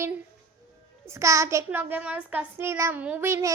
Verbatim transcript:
इसका techno gamers का असली नाम मुबिन है।